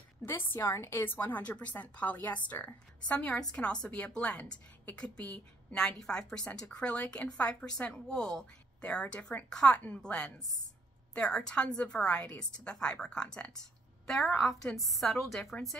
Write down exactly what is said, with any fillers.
This yarn is one hundred percent polyester. Some yarns can also be a blend. It could be ninety-five percent acrylic and five percent wool. There are different cotton blends. There are tons of varieties to the fiber content. There are often subtle differences